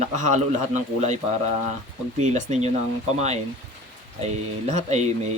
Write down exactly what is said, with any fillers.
nakahalo lahat ng kulay para pagpilas ninyo ng pamain ay lahat ay may